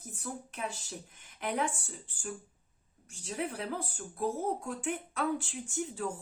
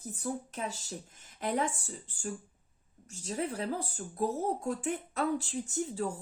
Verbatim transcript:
qui sont cachées. Elle a ce, ce je dirais vraiment ce gros côté intuitif de